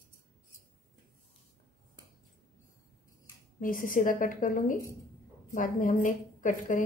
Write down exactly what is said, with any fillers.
मैं इसे सीधा कट कर लूँगी, बाद में हम नेक कट करेंगे।